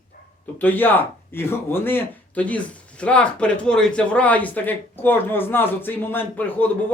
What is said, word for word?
Тобто я, і вони, тоді страх перетворюється в радість, так як кожного з нас у цей момент переходу буває.